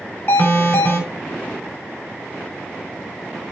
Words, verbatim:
(no speech)